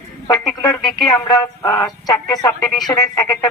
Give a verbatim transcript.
particular উইকে আমরা চারটে সাব ডিভিশনের এক একটা